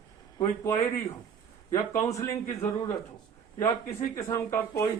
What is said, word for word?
कोई क्वेरी हो या काउंसलिंग की ज़रूरत हो या किसी किस्म का कोई